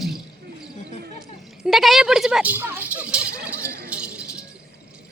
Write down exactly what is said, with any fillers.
இந்த கையை பிடிச்சு பாரு.